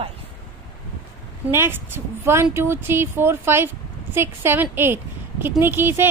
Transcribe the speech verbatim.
Next one two three four five six seven eight कितने keys है?